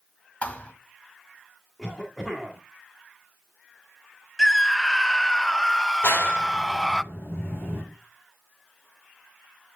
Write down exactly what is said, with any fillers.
(no speech)